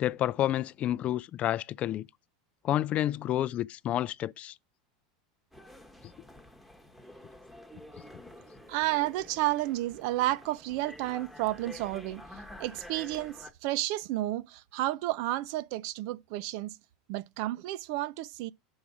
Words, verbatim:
their performance improves drastically. Confidence grows with small steps. Another challenge is a lack of real time problem solving. Experience freshers know how to answer textbook questions, but companies want to see